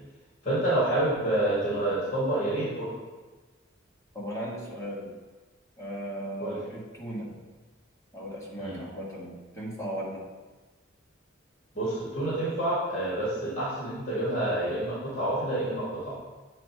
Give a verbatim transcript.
فانت لو حابب آه، تغ- تطبق يا ريت قول. طب أنا عندي سؤال. قول لي. آه التونة أو الأسماك مم. عامة تنفع ولا؟ بص التونة تنفع، آه، بس الأحسن إن أنت تجيبها يا إما قطعة واحدة يا إما قطعة.